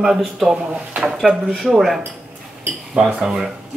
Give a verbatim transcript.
mal di stomaco, c'è bruciore. Basta ora.